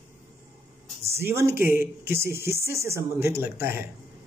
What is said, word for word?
जीवन के किसी हिस्से से संबंधित लगता है।